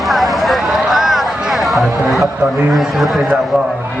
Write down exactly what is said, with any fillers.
ครับตอนนี้ชุดพยายามก็